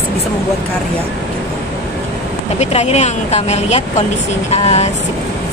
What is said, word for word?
bisa membuat karya gitu. Tapi terakhir yang kami lihat kondisinya uh,